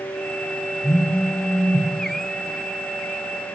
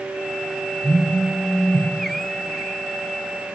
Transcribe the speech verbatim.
(no speech)